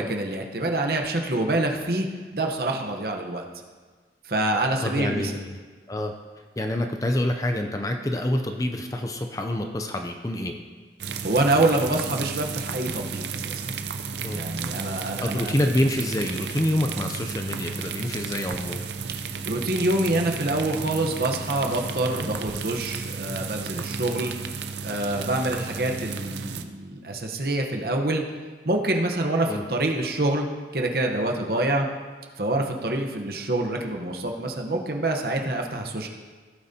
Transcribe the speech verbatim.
كده الاعتماد عليها بشكل مبالغ فيه، ده بصراحة مضيَعة للوقت. فعلى طب سبيل يعني المثال آه، يعني أنا كنت عايز أقول لك حاجة، أنت معاك كده أول تطبيق بتفتحه الصبح أول ما بتصحى بيكون إيه؟ هو أنا أول لمّا باصحى مش بافتح أي تطبيق أساسًا، إمم. يعني أنا طب أنا روتينك بيمشي إزاي؟ روتين يومك مع السوشيال ميديا كده بيمشي إزاي عمومًا؟ روتين يومي أنا في الأول خالص باصحى، بافطر، باخد دُش، آآ بانزل الشغل، آآ باعمل الحاجات الأساسية في الأول، ممكن مثلًا وأنا في إمم. الطريق للشغل كده، كده ده وقت ضايع، فوأنا في الطريق في للشغل راكب المواصلات مثلًا، ممكن بقى ساعتها أفتح السوشيال.